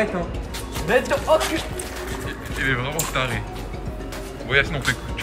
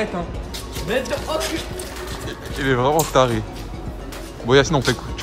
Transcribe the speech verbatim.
Attends. Il est vraiment taré. Bon Yacine, on fait quoi?